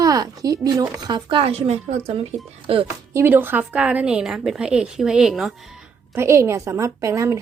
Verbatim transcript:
ว่าฮิบิโนะคาฟกาใช่ไหมถ้าเราจำไม่ผิดเออฮิบิโนะคาฟกานั่นเองนะเป็นพระเอกชื่อพระเอกเนาะพระเอกเนี่ยสามารถแปลงร่างเป็น